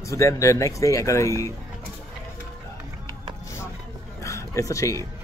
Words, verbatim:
So then the next day I gotta eat. It's such a